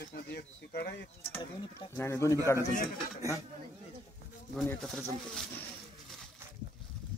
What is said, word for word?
नाही नाही दोन्ही बी काढलं जमतं, दोन्ही एकत्र जमतं.